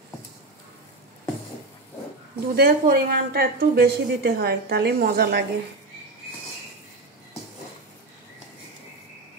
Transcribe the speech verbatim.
দুধের পরিমাণটা একটু বেশি দিতে হয়, তাহলে মজা লাগে।